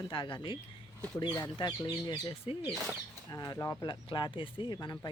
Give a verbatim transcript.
తాగాలి. ఇప్పుడు ఇదంతా క్లీన్ చేసేసి లోపల క్లాత్ వేసి మనం